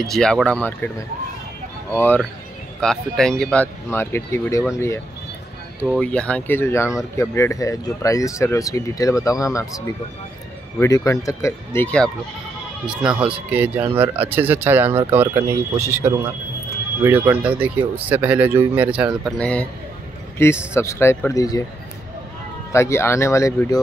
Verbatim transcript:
जियागोड़ा market में, और काफ़ी टाइम के बाद मार्केट की वीडियो बन रही है। तो यहाँ के जो जानवर की अपडेट है, जो प्राइसेस चल रहे हैं, उसकी डिटेल बताऊँगा मैं आप सभी को। वीडियो को अंत तक देखिए आप लोग, जितना हो सके जानवर अच्छे से अच्छा जानवर कवर करने की कोशिश करूँगा। वीडियो को अंत तक देखिए। उससे पहले जो भी मेरे चैनल पर नए हैं प्लीज़ सब्सक्राइब कर दीजिए, ताकि आने वाले वीडियो